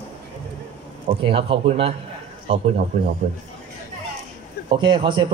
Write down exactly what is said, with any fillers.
โอเคครับขอบคุณมากขอบคุณขอบคุณขอบคุณโอเคขอเสียง